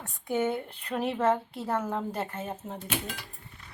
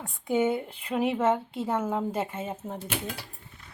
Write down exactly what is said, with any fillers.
আজকে শনিবার কি রান্নাম দেখাই আপনাদেরকে।